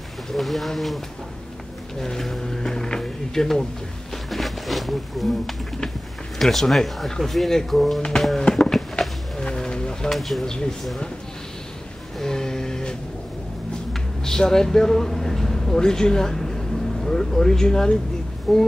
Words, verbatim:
Lo troviamo eh, in Piemonte, al confine con eh, la Francia e la Svizzera. Eh, sarebbero origina, originari di un